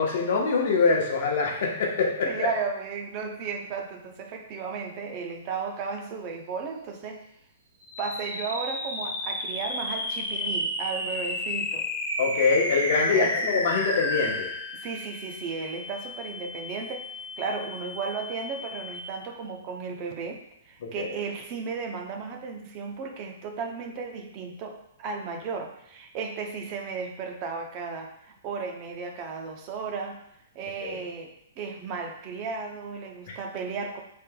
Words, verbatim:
O si no, mi universo, ojalá. Claro, no siento. Entonces, efectivamente, él estaba acá en su béisbol, entonces pasé yo ahora como a, a criar más al chipilín, al bebecito. Ok, el grande ya es como más independiente. Sí, sí, sí, sí, él está súper independiente. Claro, uno igual lo atiende, pero no es tanto como con el bebé, okay, que él sí me demanda más atención porque es totalmente distinto al mayor. Este sí se me despertaba cada hora y media, cada dos horas, eh, okay, es malcriado, le gusta pelear